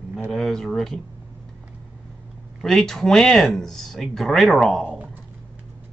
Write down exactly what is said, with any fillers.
Meadows, rookie. For the Twins, a Graterol.